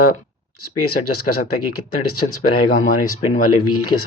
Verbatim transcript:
Space adjust कर सकता है कि कितने डिस्टेंस पे रहेगा हमारे स्पिन वाले व्हील के साथ।